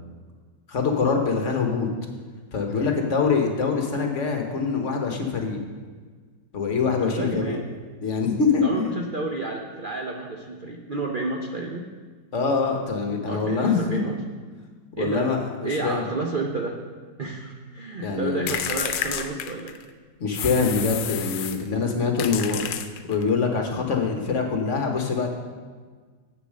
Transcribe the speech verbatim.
خدوا قرار بالغاء الهبوط. فبيقول لك الدوري الدوري السنه الجايه هيكون واحد وعشرين فريق. هو ايه والله واحد وعشرين فريق كمان. يعني؟ انا عمري ما شفت دوري على في العالم واحد وعشرين فريق، اتنين واربعين ماتش تقريبا. اه طيب او انا اربعين والله. خمسة واربعين ماتش. ايه والله ده؟ ما مش ايه ع- فاهم خلاص امتى ده؟ الدوري ده كان يعني. سنه سنه ونص ولا إيه؟ مش فاهم بجد. اللي انا سمعته انه بيقول لك عشان خاطر الفرقه كلها، بص بقى